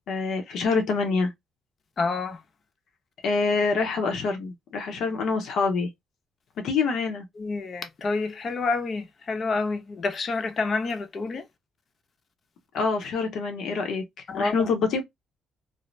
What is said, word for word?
آه، في شهر تمانية. اه. آه، رايحة بقى شرم، رايحة شرم أنا وصحابي. ما تيجي معانا؟ إيه، طيب حلو قوي حلو قوي، ده في شهر تمانية بتقولي؟ اه، في شهر تمانية، ايه رأيك؟ احنا اه. مظبطين